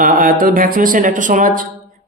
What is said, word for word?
তো ভ্যাকসিনেশন একটা সমাজ